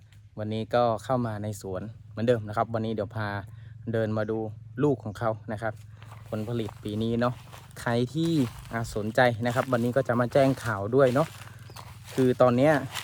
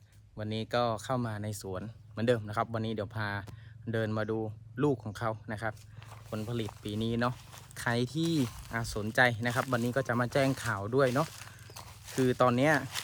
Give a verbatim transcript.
วันนี้ก็เข้ามาในสวนเหมือนเดิมนะครับวันนี้เดี๋ยวพาเดินมาดูลูกของเขานะครับผลผลิตปีนี้เนาะใครที่สนใจนะครับวันนี้ก็จะมาแจ้งข่าวด้วยเนาะคือตอนนี้